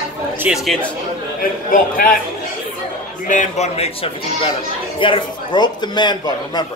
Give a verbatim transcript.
Cheers, kids. And, well, Pat, the man bun makes everything better. You gotta grope the man bun, remember.